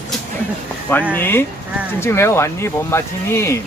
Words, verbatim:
วันนี้จริงๆแล้ววันนี้ผมมาที่นี่